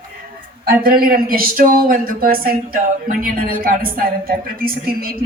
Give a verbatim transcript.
ಅದರಲ್ಲಿ ನನಗೆ ಎಷ್ಟೋ ಒಂದು ಪರ್ಸೆಂಟ್ ಮಂಡ್ಯ ನನ್ನಲ್ಲಿ ಕಾಣಿಸ್ತಾ ಇರುತ್ತೆ ಪ್ರತಿ ಸತಿ ಮೀಟ್